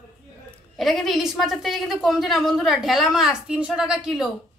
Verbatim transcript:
এটা কিন্তু ইলিশ মাছের থেকে কিন্তু কমছে না বন্ধুরা, ঢেলা মাছ তিনশো টাকা কিলো।